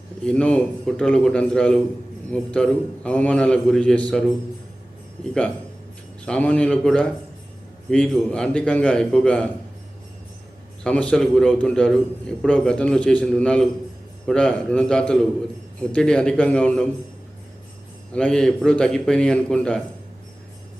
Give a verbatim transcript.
ఎన్నో కుట్రలు కుతంత్రాలు మోపుతారు, అవమానాలకు గురి చేస్తారు. ఇక సామాన్యులకు కూడా వీరు ఆర్థికంగా ఎక్కువగా సమస్యలకు గురవుతుంటారు. ఎప్పుడో గతంలో చేసిన రుణాలు కూడా రుణదాతలు ఒత్తిడి అధికంగా ఉండడం, అలాగే ఎప్పుడో తగ్గిపోయినాయి అనుకుంటా